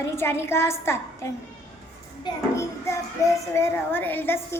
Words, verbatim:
परिचारिका असतात. Bank is the place where our elders keep